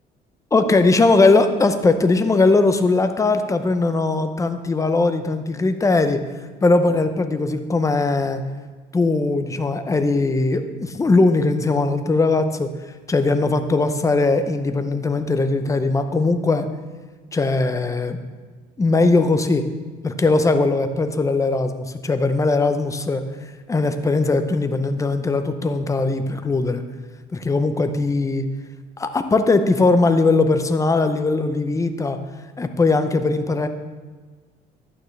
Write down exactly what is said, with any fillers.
Ok, diciamo che, lo- aspetta, diciamo che loro sulla carta prendono tanti valori, tanti criteri, però poi nel pratico, siccome tu, diciamo, eri l'unica insieme all'altro ragazzo, cioè vi hanno fatto passare indipendentemente dai criteri, ma comunque, cioè, meglio così, perché lo sai quello che penso dell'Erasmus, cioè per me l'Erasmus è un'esperienza che tu indipendentemente da tutto non te la devi precludere, perché comunque ti a a parte che ti forma a livello personale, a livello di vita e poi anche per imparare.